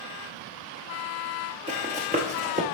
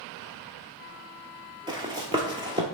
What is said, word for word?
(no speech)